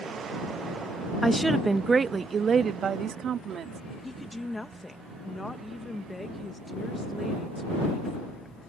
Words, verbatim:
I should have been greatly elated by these compliments. He could do nothing, not even beg his dearest lady to wait for him.